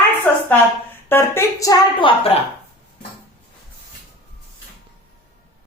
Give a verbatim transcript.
Charts असतात तर ते चार्ट वापरा.